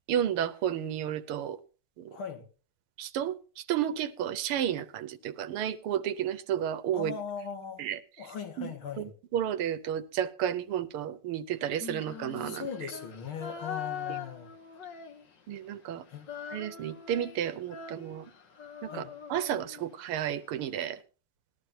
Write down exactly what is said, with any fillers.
読んだ本によると、はい。人人も結構シャイな感じというか内向的な人があ多いって、あ、はいはいはそういうい。ところで言うと若干日本と似てたりするのかななんて。そうですよね。ああ。ね、なんかあれですね、行ってみて思ったのは、なんか朝がすごく早い国で、